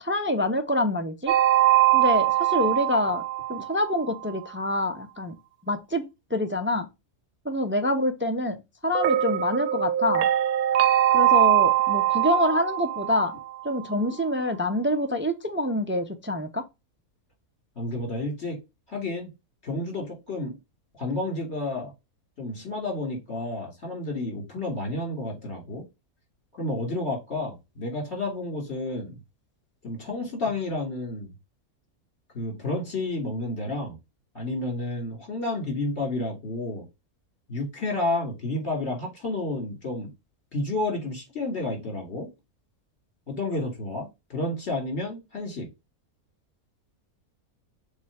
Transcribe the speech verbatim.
사람이 많을 거란 말이지. 근데 사실 우리가 좀 찾아본 곳들이 다 약간 맛집들이잖아. 그래서 내가 볼 때는 사람이 좀 많을 것 같아. 그래서 뭐 구경을 하는 것보다 좀 점심을 남들보다 일찍 먹는 게 좋지 않을까? 남들보다 일찍 하긴 경주도 조금 관광지가 좀 심하다 보니까 사람들이 오픈런 많이 하는 것 같더라고. 그러면 어디로 갈까? 내가 찾아본 곳은 좀 청수당이라는 그 브런치 먹는 데랑 아니면은 황남 비빔밥이라고 육회랑 비빔밥이랑 합쳐놓은 좀 비주얼이 좀 신기한 데가 있더라고. 어떤 게 더 좋아? 브런치 아니면 한식?